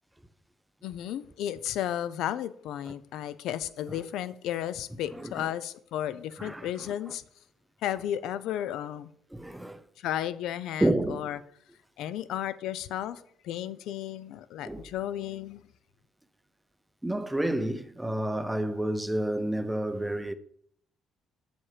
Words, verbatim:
Mm-hmm. It's a valid point. I guess a different era speak to us for different reasons. Have you ever uh, tried your hand or any art yourself? Painting, like drawing? Not really. Uh, I was uh, never very